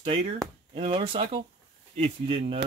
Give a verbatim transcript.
stator in the motorcycle, if you didn't know.